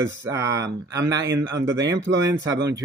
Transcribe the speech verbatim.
Um, I'm not in under the influence. I don't